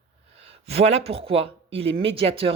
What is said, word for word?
Voilà pourquoi il est médiateur